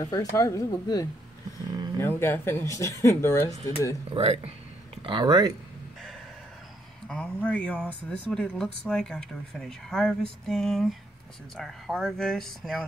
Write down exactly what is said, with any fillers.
The first harvest, it was good. Mm-hmm. Now we gotta finish the rest of this. Right. All right. All right, y'all. So this is what it looks like after we finish harvesting. This is our harvest. Now